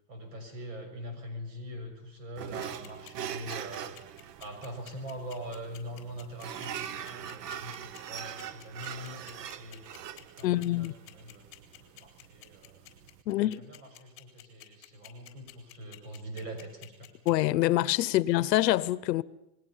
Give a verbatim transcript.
Genre de passer euh, une après-midi euh, tout seul à marcher, euh, à pas forcément avoir euh, énormément d'interactions sociales, euh, avec la musique, et faire Mmh. un peu de marcher. euh. Ouais, Oui. j'aime bien marcher, je trouve que c'est c'est vraiment cool pour se, pour se vider la tête, en tout cas. Ouais, mais marcher, c'est bien. Ça, j'avoue que moi